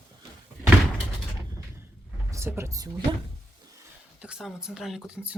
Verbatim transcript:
Все працює. Так само центральний кондиціонер.